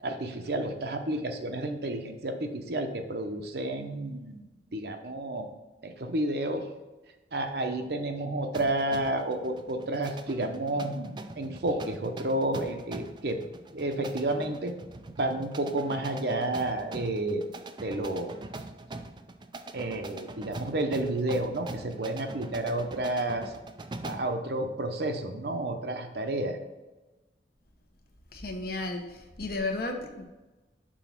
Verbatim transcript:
artificial o estas aplicaciones de inteligencia artificial que producen, digamos, estos videos, ahí tenemos otra, otras, digamos, enfoques, otros eh, que efectivamente van un poco más allá eh, de lo, eh, digamos, del, del video, ¿no? Que se pueden aplicar a otras, a otros procesos, ¿no? Otras tareas. Genial. Y de verdad,